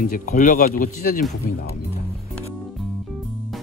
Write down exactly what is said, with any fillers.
이제 걸려가지고 찢어진 부분이 나옵니다.